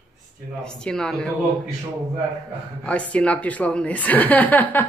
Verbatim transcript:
Стіна, стіна не потолок пішов вверх. А стіна пішла вниз.